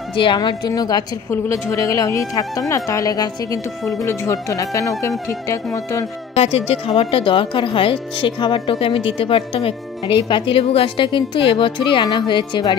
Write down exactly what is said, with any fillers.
যে আমার জন্য গাছের ফুলগুলো ঝরে গেলে আমি যদি থাকতাম না তাহলে গাছে কিন্তু ফুলগুলো ঝরতো না, কেন ওকে আমি ঠিকঠাক মতন গাছের যে খাবারটা দরকার হয় সেই খাবারটা ওকে আমি দিতে পারতাম। আর এই পাতিলেবু গাছটা কিন্তু এবছরই আনা হয়েছে বাড়ি